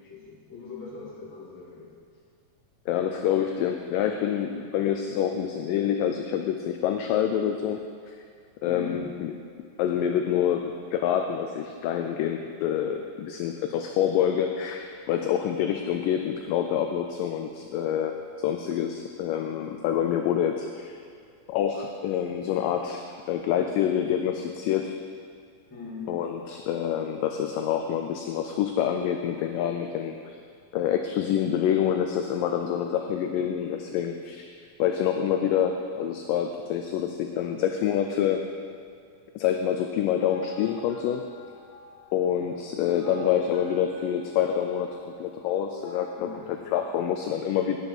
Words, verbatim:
Umso besser, dass der Hause weg ist. Ja, das glaube ich dir. Ja, ich bin, bei mir ist es auch ein bisschen ähnlich, also ich habe jetzt nicht Bandscheibe oder so. Ähm, also mir wird nur geraten, dass ich dahingehend äh, ein bisschen etwas vorbeuge, weil es auch in die Richtung geht mit Cloud-Abnutzung und äh, sonstiges. Ähm, weil bei mir wurde jetzt auch ähm, so eine Art äh, Gleitviren diagnostiziert. Mhm. Und ähm, das ist dann auch mal ein bisschen, was Fußball angeht, mit den, ja, mit den äh, explosiven Bewegungen ist das immer dann so eine Sache gewesen. Deswegen war ich dann auch immer wieder, also es war tatsächlich so, dass ich dann sechs Monate, sag ich mal, so Pi mal Daumen spielen konnte. Und äh, dann war ich aber wieder für zwei, drei Monate komplett raus, der Tag war komplett flach und musste dann immer wieder